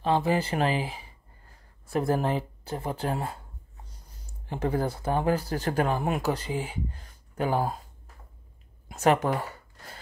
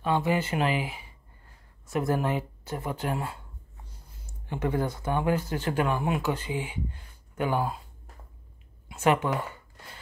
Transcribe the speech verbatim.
आवेश नहीं सविता नहीं चफचम yang berbeda serta aवेश सिद्धनामं कशी त्याला साप